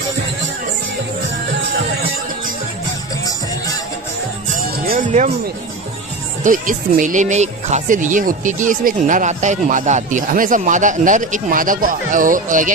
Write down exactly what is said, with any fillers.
तो इस मेले में एक खासियत ये होती है कि इसमें एक नर आता है, एक मादा आती है। हमेशा मादा नर एक मादा को